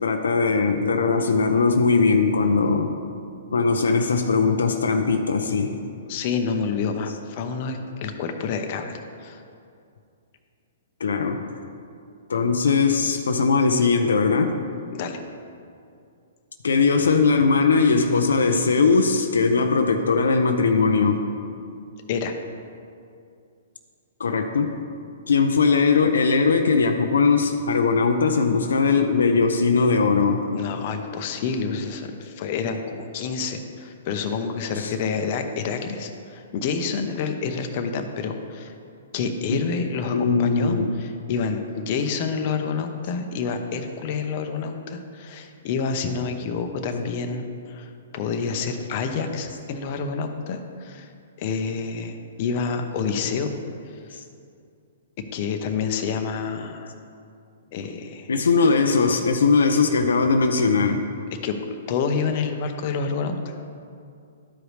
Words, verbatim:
trata de, de relacionarlos muy bien cuando, cuando hacen estas preguntas trampitas, sí. Sí, no me olvido más. Fauno, el cuerpo era de cabra. Claro. Entonces, pasamos al siguiente, ¿verdad? Dale. ¿Qué diosa es la hermana y esposa de Zeus, que es la protectora del matrimonio? Hera. Correcto. ¿Quién fue el héroe, el héroe que viajó con los argonautas en busca del vellocino de oro? No, imposible. Pues, fue, eran como quince, pero supongo que se refiere a Heracles. Jason era el, era el capitán, pero ¿qué héroe los acompañó? Iban Jason en los argonautas, iba Hércules en los argonautas, iba, si no me equivoco, también podría ser Ajax en los argonautas, eh, iba Odiseo, que también se llama... Eh, es uno de esos, es uno de esos que acabas de mencionar. Es que todos iban en el barco de los argonautas.